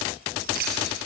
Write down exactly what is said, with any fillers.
(no speech)